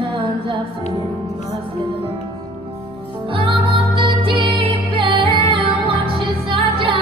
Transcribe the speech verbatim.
Sometimes I feel myself. I'm off the deep end, watch as I die.